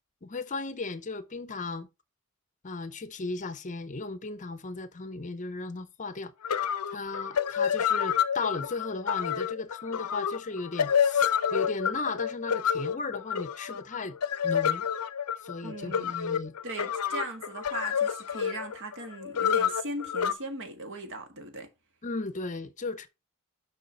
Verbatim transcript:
我会放一点就是冰糖，嗯、去提一下鲜，用冰糖放在汤里面，就是让它化掉。它它就是到了最后的话，你的这个汤的话就是有点有点辣，但是那个甜味儿的话你吃不太浓，所以就会嗯，对，这样子的话就是可以让它更有点鲜甜鲜美的味道，对不对？嗯对，就是